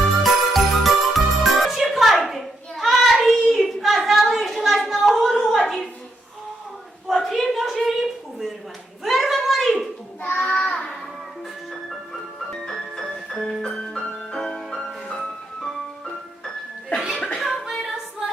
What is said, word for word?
Чекайте, Галітка залишилась на огороді. Потрібно вже рібку вирвати. Вирвемо рібку? Так.